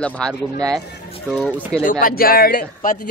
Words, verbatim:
बाहर घूमने आए तो उसके लिए पतझड़